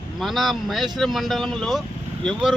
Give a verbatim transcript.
మన మహేశ్వరం మండలంలో ఎవరు